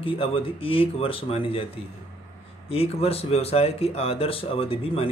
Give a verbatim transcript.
की अवधि एक वर्ष मानी जाती है। एक वर्ष व्यवसाय की आदर्श अवधि भी मानी